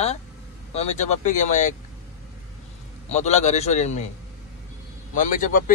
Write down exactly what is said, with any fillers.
मम्मीच्या पप्पी घे मग एक, मग तुला घरी सोडीन मी. मम्मीचे पप्पी